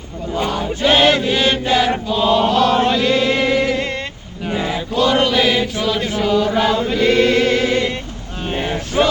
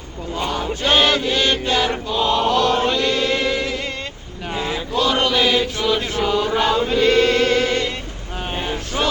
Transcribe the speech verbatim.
Плаче вітер полі, не курличуть журавлі.